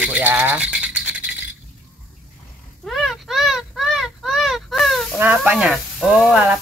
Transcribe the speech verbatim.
Bu ya. Ngapanya? Oh, alat